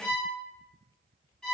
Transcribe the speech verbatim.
(no speech)